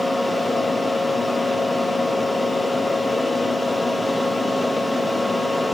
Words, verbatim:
(no speech)